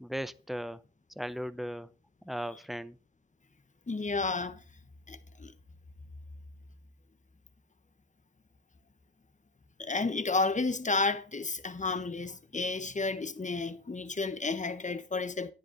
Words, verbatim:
best uh, childhood uh, uh, friend. Yeah, and it always starts harmless, a shared snack, mutual hatred for a